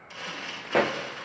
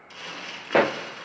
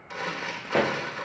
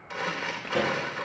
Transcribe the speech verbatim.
(no speech)